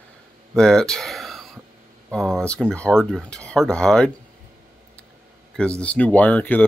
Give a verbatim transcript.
that uh, it's going to be hard to hard to hide, because this new wiring kit I